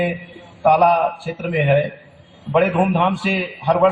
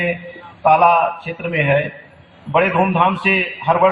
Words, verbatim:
ताला क्षेत्र में है। बड़े धूमधाम से हर वर्ष